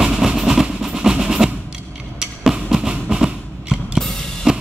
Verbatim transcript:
(no speech)